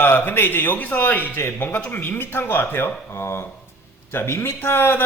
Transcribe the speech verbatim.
아 근데 이제 여기서 이제 뭔가 좀 밋밋한 것 같아요. 어, 자 밋밋하다.